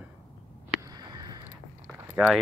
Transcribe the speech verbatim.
Guy